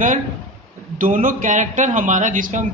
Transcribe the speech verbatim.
अगर दोनों कैरेक्टर हमारा जिसमें हम